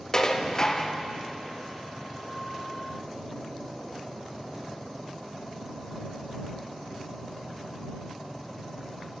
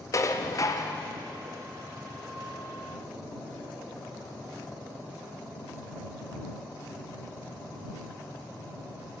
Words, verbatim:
(no speech)